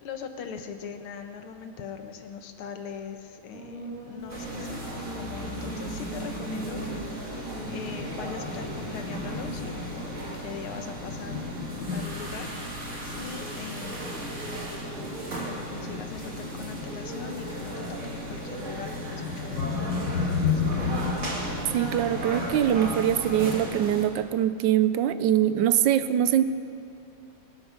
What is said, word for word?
Los hoteles se llenan, normalmente duermes en hostales, eh, no es que sea muy cómodo, entonces sí te recomiendo eh, vayas planeándolos, qué día vas a pasar al lugar, eh, si lo haces hotel con antelación y también en cualquier lugar más mucho. Sí, claro, creo que lo mejor ya sería irlo aprendiendo acá con tiempo y no sé, no sé